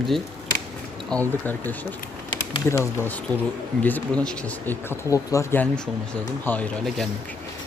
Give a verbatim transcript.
Şimdi aldık arkadaşlar. Biraz daha stolu gezip buradan çıkacağız. E, kataloglar gelmiş olması lazım. Hayır, hala gelmemiş.